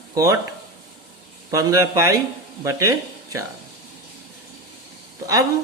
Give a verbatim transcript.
Coat पंद्रह पाई बटे चार। तो अब